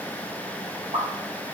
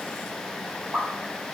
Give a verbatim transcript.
(no speech)